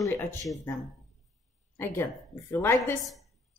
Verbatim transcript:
achieve them. Again, if you like this,